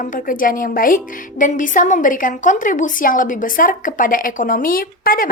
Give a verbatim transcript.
pekerjaan yang baik dan bisa memberikan kontribusi yang lebih besar kepada ekonomi pada